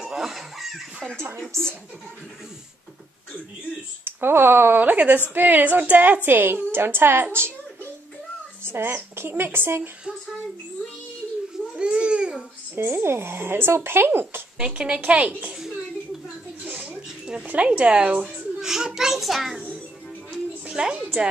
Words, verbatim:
Fun times. Good news. Oh, look at the spoon. It's all dirty. Don't touch. Sit. Keep mixing. Yeah, it's all pink. Making a cake. A Play-Doh. Play-Doh. Play-Doh.